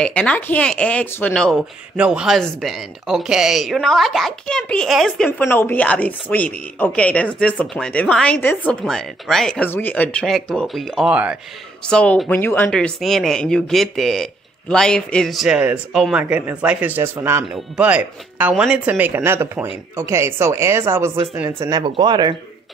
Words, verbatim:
And I can't ask for no no husband, okay? You know, I, I can't be asking for no B I B sweetie, okay, that's disciplined. If I ain't disciplined, right? Because we attract what we are. So when you understand that and you get that, life is just, oh my goodness, life is just phenomenal. But I wanted to make another point, okay? So as I was listening to Neville Goddard,